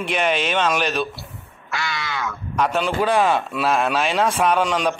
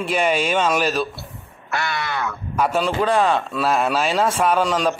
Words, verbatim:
ఇంకా ఏమీ అనలేదు. అతను కూడా నాయన సార్ అన్నందప్ప